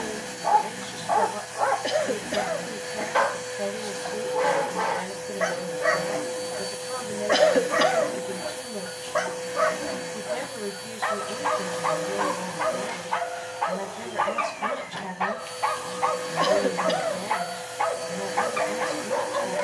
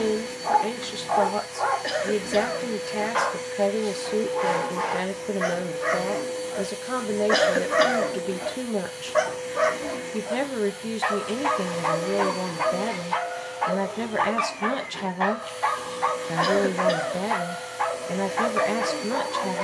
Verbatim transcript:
anxious thoughts, the exacting task of cutting a suit pattern adequate amount of cloth was a combination that proved to be too much. You've never refused me anything that I really wanted badly, and I've never asked much, have I? I really wanted badly, and I've never asked much, have I?